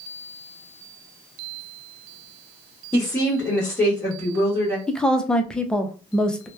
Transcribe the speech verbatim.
He seemed in a state of bewildered. He calls my people most